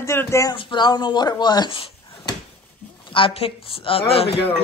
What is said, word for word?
I did a dance, but I don't know what it was. I picked uh, the...